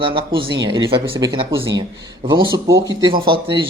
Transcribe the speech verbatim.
na, na cozinha, ele vai perceber que na cozinha. Vamos supor que teve uma falta de energia